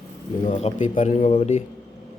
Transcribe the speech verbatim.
May mga kape pa rin mga babadi.